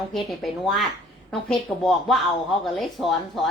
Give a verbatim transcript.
น้องเพชรนี่ไปนวดน้องเพชรก็บอกว่าเอาเขาก็เลยสอนสอน